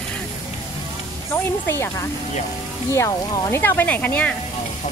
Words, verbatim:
น้องอินซีอะคะเหยี่ยวเหยี่ยวอ๋อนี่จะเอาไปไหนคะเนี่ย